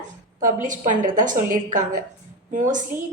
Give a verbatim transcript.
Publish பண்ணுறதா சொல்லியிருக்காங்க. Mostly